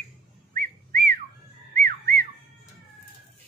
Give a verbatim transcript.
(no speech)